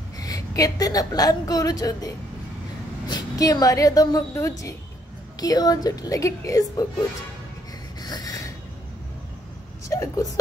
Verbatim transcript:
केते ना प्लान करूचंदी किए मारिया धमक दूची किए हजट लगे केस पकोची